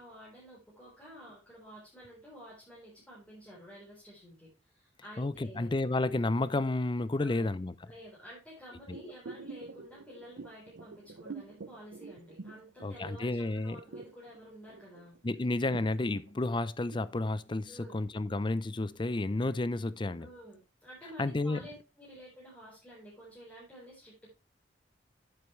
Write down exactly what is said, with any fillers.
ఆ వార్డెన్ ఒప్పుకోక అక్కడ వాచ్‌మెన్ ఉంటే వాచ్‌మెన్‌ని ఇచ్చి పంపించారు రైల్వే స్టేషన్‌కి. ఓకే. అయితే అంటే వాళ్ళకి నమ్మకం కూడా ఆ! లేదనమాట. లేదు. అంటే ఓకే. గమ్ముని ఎవరు లేకుండా పిల్లల్ని బయటికి పంపించకూడదనేది పాలిసీ అండి. అంత ఓకే. అంటే తెల్లవారుజామున రోడ్డు మీద కూడా ఎవరు ఉండరు కదా! ని నిజంగానే. అంటే ఇప్పుడు హాస్టల్స్, అప్పుడు హాస్టల్స్ హ్మ్. కొంచెం గమనించి చూస్తే ఎన్నో చేంజెస్ వచ్చాయండి. హ్మ్. అంటే మాది అంటే కాలేజ్‌కి రిలేటెడ్ హాస్టల్ అండి. కొంచెం ఇలాంటివన్నీ స్ట్రిక్ట్